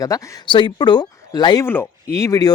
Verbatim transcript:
కదా. సో ఇప్పుడు లైవ్లో ఈ వీడియో